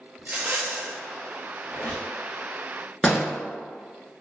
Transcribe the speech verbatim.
(no speech)